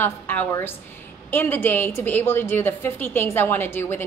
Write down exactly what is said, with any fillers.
enough hours in the day to be able to do the fifty things I want to do within